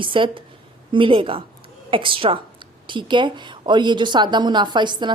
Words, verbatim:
फीसद मिलेगा एक्स्ट्रा, ठीक है। और ये जो सादा मुनाफा इस तरह